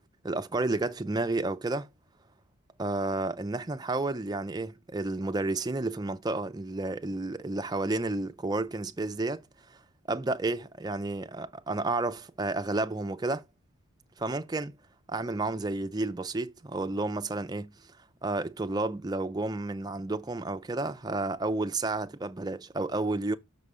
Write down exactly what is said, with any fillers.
الافكار اللي جت في دماغي او كده، آه ان احنا نحاول يعني ايه المدرسين اللي في المنطقة اللي, اللي حوالين الكووركينج سبيس ديت. ابدا ايه يعني آه، انا اعرف آه، اغلبهم وكده. فممكن اعمل معاهم زي ديل بسيط، اقول لهم مثلا ايه، آه الطلاب لو جم من عندكم او كده، آه اول ساعة هتبقى ببلاش او اول يوم